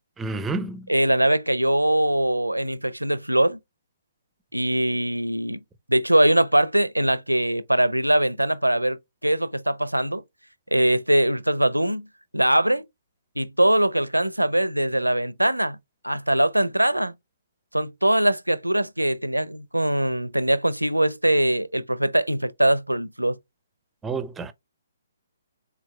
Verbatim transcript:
Ujú. Eh, la nave cayó en infección de flor y de hecho hay una parte en la que para abrir la ventana para ver qué es lo que está pasando, eh, este Urtas Badum la abre y todo lo que alcanza a ver desde la ventana hasta la otra entrada son todas las criaturas que tenía, con, tenía consigo este, el profeta infectadas por el flood. Puta.